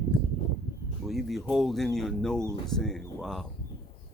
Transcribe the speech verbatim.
Or you be holding your nose saying, wow.